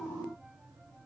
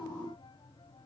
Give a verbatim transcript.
(no speech)